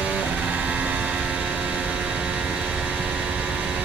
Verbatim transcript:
(no speech)